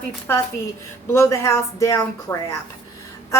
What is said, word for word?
puffy, blow the house down crap.